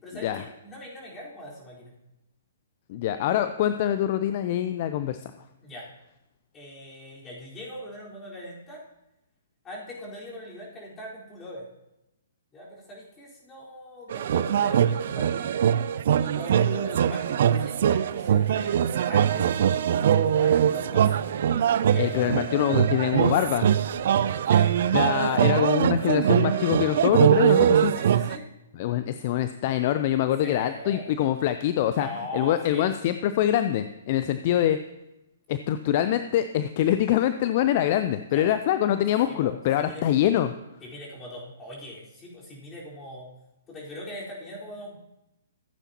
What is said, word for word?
Pero ¿sabes Ya, qué? No me, no me queda cómoda esa máquina. ya. Ahora cuéntame tu rutina y ahí la conversamos. Ya. Eh, ya, yo llego, primero me pongo a calentar. Antes, cuando iba con el Iván, calentaba con pullover. Ya, pero ¿sabéis qué es? No. Eh, pero el Martín tiene como barba. Ya, era como una generación más chico que nosotros, creo. Bueno, ese weón está enorme, yo me acuerdo que era alto y, y como flaquito. O sea, el weón, el weón siempre fue grande, en el sentido de estructuralmente, esqueléticamente el weón era grande, pero era flaco, no tenía músculo, pero ahora está lleno. Y mide como dos, oye, sí, pues sí, mide como, puta, yo creo que debe estar midiendo como dos,